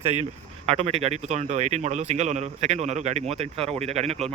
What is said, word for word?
automatic ಗಾಡಿ two thousand eighteen ಮಾಡಲು single owner second owner ಗಾಡಿ ಮೂವತ್ತೆಂಟು ಸಾವಿರ ಓಡಿದೆ ಗಾಡಿನ ಕ್ಲೋಸ್